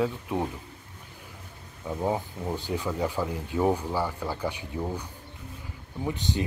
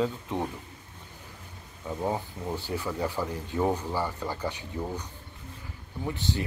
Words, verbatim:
Vendo tudo, tá bom? Como você fazer a farinha de ovo lá, aquela caixa de ovo. É muito simples.